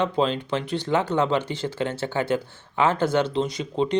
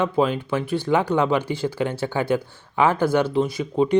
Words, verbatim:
point पंचवीस लाख लाभार्थी शेतकऱ्यांच्या खात्यात आठ हजार दोनशे कोटी